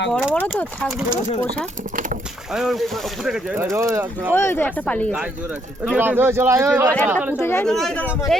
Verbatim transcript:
বড় বড় তো থাক দুটো পোষা। ওই ওই একটা পালিয়ে গেছে। একটা পুঁতে যায় না।